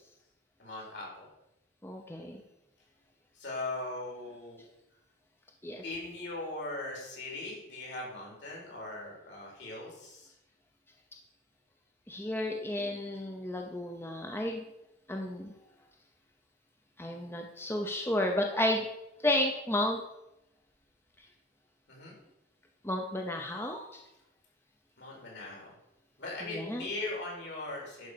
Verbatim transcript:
I'm on Apple. Okay. So, Yes. in your city, do you have mountain or uh, hills? Here in Laguna, I am I'm not so sure, but I think Mount Mm-hmm. Mount Banahaw. Mount Manahaw. But I mean, Yeah. near on your city.